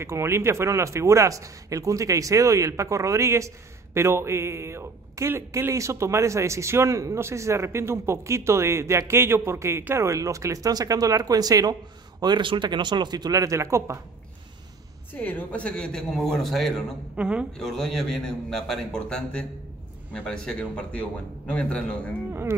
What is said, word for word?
que como Olimpia fueron las figuras, el Cunti Caicedo y el Paco Rodríguez, pero eh, ¿qué, ¿qué le hizo tomar esa decisión? No sé si se arrepiente un poquito de, de aquello, porque claro, los que le están sacando el arco en cero, hoy resulta que no son los titulares de la Copa. Sí, lo que pasa es que tengo muy buenos zagueros, ¿no? Uh-huh. Y Ordóñez viene una para importante, me parecía que era un partido bueno. No voy a entrar en lo... En...